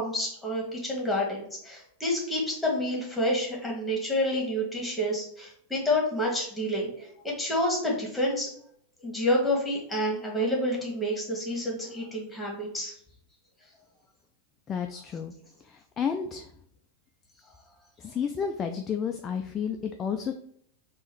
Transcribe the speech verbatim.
farms or kitchen gardens. This keeps the meal fresh and naturally nutritious without much delay. It shows the difference geography and availability makes the season's eating habits. That's true. And seasonal vegetables, I feel it also